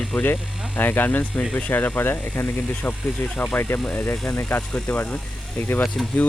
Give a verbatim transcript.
মিরপুরে গার্মেন্টস মিরপুর শেয়ারাপাড়া, এখানে কিন্তু সব কিছু সব আইটেম এখানে কাজ করতে পারবেন। দেখতে পাচ্ছেন হিউজ